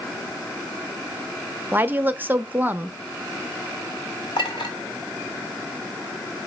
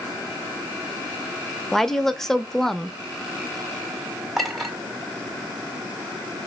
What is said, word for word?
Why do you look so glum?